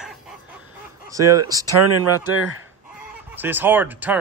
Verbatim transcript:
See how it's turning right there? See, it's hard to turn.